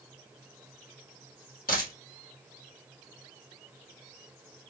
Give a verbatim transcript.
(no speech)